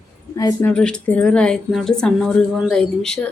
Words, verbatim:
ಆಯ್ತು ನೋಡ್ರಿ, ಇಷ್ಟು ತಿರುವಿರ ಆಯ್ತು ನೋಡ್ರಿ. ಸಣ್ಣ ಉರಿಗೆ ಒಂದು ಐದು ನಿಮಿಷ